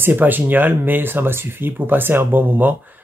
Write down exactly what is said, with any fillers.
C'est pas génial, mais ça m'a suffi pour passer un bon moment.